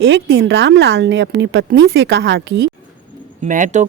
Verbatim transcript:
एक दिन रामलाल ने अपनी पत्नी से कहा कि मैं तो